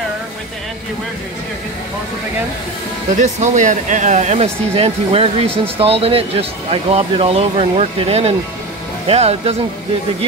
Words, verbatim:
With the anti-wear grease. Here, get the close-up again. So this only had uh, M S T's anti-wear grease installed in it. Just I globbed it all over and worked it in, and yeah, it doesn't. The, the gear